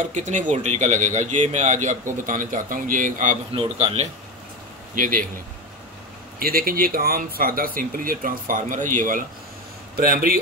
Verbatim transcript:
और कितने वोल्टेज का लगेगा ये मैं आज आपको बताना चाहता हूँ। ये आप नोट कर लें, ये देख लें। ये देखें, ये एक आम सादा सिंपल ये ट्रांसफार्मर है, ये वाला प्राइमरी